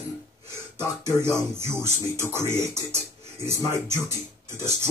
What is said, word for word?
Doctor Young used me to create it. It is my duty to destroy